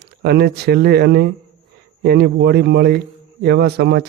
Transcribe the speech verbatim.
અને છેલ્લે અને એની બોડી મળી એવા સમાચાર